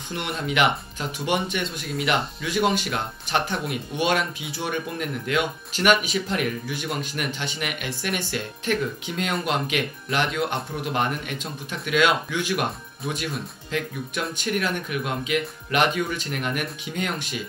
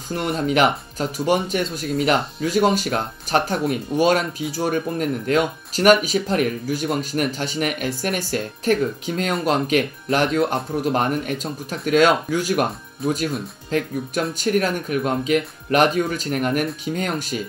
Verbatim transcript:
훈훈합니다. 자, 두 번째 소식입니다. 류지광씨가 자타공인 우월한 비주얼을 뽐냈는데요. 지난 이십팔일 류지광씨는 자신의 에스엔에스에 태그 김혜영과 함께 라디오 앞으로도 많은 애청 부탁드려요. 류지광, 노지훈, 백육 점 칠이라는 글과 함께 라디오를 진행하는 김혜영씨,